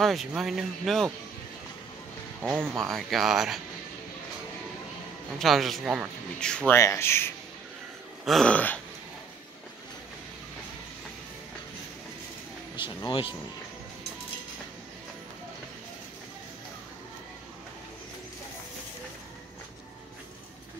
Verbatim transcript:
Where's my new no? Oh my god. Sometimes this woman can be trash. Ugh. This annoys me.